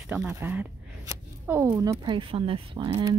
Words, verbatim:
Still not bad. Oh, no price on this one.